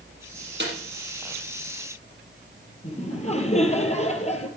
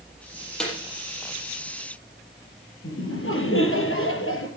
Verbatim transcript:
(no speech)